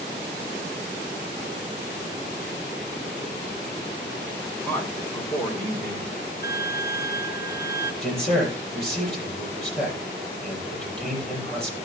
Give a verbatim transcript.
But before he did, Genseric received him with respect and entertained him hospitably.